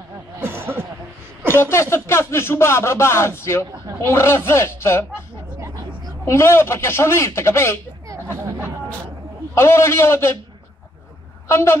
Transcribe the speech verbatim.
Что ты статкасный шубабра, Banzio? Un razzista? Un vero perché sono irte, capì? Allora io ho detto, andando